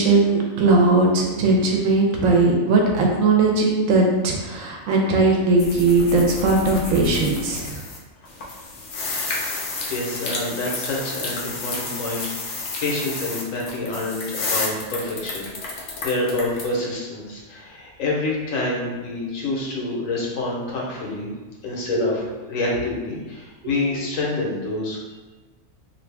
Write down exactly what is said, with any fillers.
clouds judgment by what acknowledging that and trying again. That's part of patience. Yes, uh, that's such an important point. Patience and empathy aren't about perfection, they're about persistence. Every time we choose to respond thoughtfully instead of reactively, we strengthen those